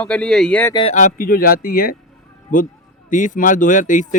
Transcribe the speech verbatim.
के लिए ये है कि आपकी जो जाति है वो तीस मार्च दो हज़ार तेईस से